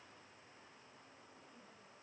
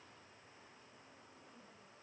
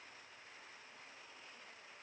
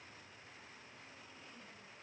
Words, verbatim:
(no speech)